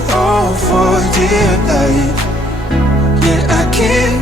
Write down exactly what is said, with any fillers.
all for dear life. Yeah, I can't